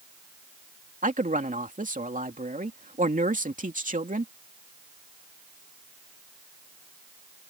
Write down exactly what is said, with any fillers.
I could run an office or a library, or nurse and teach children.